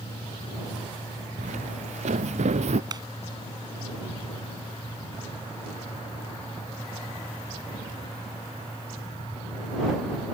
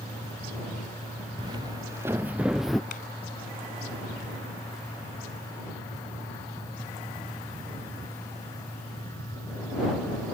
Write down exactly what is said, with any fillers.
(no speech)